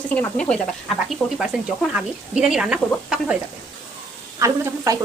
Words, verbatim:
প্রসেসিংয়ের মাধ্যমে হয়ে যাবে। আর বাকি ফোরটি পার্সেন্ট যখন আমি বিরিয়ানি রান্না করবো তখন হয়ে যাবে। আলুগুলো যখন ফ্রাই